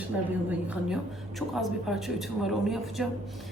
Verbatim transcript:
bir yılda yıkanıyor. Çok az bir parça ütüm var, onu yapacağım.